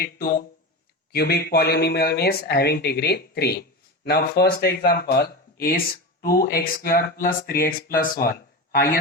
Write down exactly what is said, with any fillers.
two. Cubic polynomial means having degree three. Now first example is two x square plus three x plus one. Highest